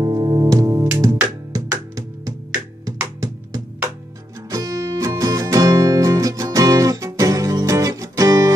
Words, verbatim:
(no speech)